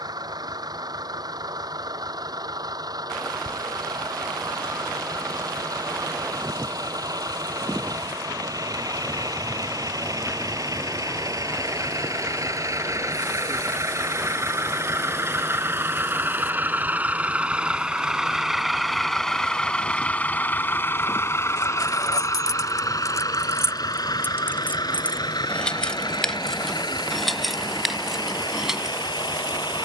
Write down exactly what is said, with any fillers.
(no speech)